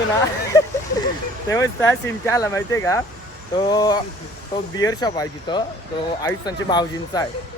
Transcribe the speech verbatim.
ना तेव्हाच त्या सीन काय आला माहितीये का, तो तो बिअर शॉप आहे तिथं, तो आयुष त्यांच्या भाऊजींचा आहे.